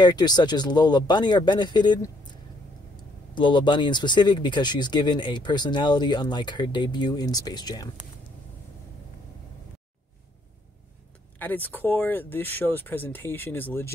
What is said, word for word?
Characters such as Lola Bunny are benefited. Lola Bunny in specific because she's given a personality unlike her debut in Space Jam. At its core, this show's presentation is legit.